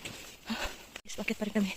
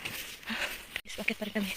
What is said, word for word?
Bakit pa rin kami.